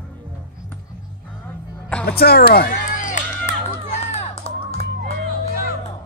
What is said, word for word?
That's all right.